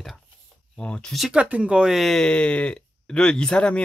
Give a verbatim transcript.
어, 주식 같은 거에를 이 사람이